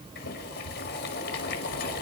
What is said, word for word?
(no speech)